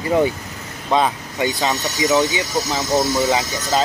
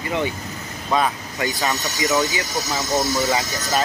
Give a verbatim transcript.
rồi ba phẩy sam sắp rồi thiết phục mang ôn mười làng chạy